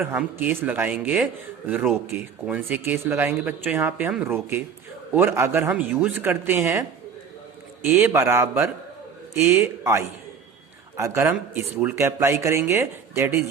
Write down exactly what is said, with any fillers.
हम केस लगाएंगे रो के। कौन से केस लगाएंगे बच्चों? यहाँ पे हम रो के। और अगर हम यूज करते हैं ए बराबर ए आई, अगर हम इस रूल का अप्लाई करेंगे दैट इज